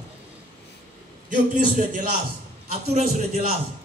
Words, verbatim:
Nuklir sudah jelas, aturan sudah jelas.